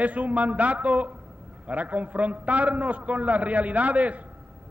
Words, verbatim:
Es un mandato para confrontarnos con las realidades